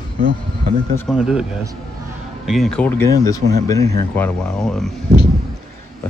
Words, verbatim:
Well, I think that's going to do it, guys. Again, cool to get in. This one hasn't been in here in quite a while. Um,